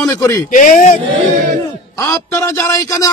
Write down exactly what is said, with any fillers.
মনে করি। আপনারা যারা এখানে